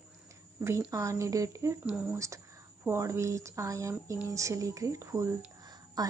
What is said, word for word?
when I needed it most, for which I am immensely grateful. I